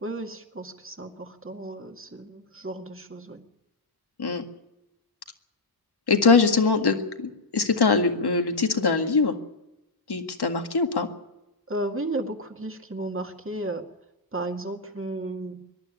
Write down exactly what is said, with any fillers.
Oui, oui, je pense que c'est important, heu, ce genre de choses, oui. Mmh. Et toi justement de est-ce que tu as le, heu, le titre d'un livre qui qui t'a marqué ou pas? Heu, oui, il y a beaucoup de livres qui m'ont marquée, heu, par exemple, hem